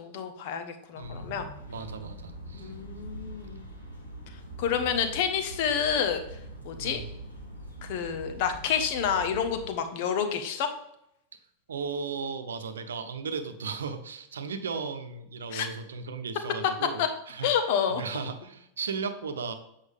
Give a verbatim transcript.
정도 봐야겠구나 그러면. 맞아 맞아. 음. 그러면은 테니스 뭐지? 그 라켓이나 이런 것도 막 여러 개 있어? 어 맞아. 내가 안 그래도 또 장비병이라고 해서 좀 그런 게 있어가지고 어. 내가 실력보다